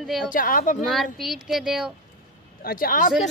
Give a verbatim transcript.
अच्छा आप मार पीट के दो। अच्छा आप